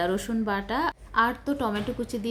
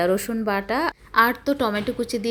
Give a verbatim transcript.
রসুন বাটা আর তো টমেটো কুচি দিয়ে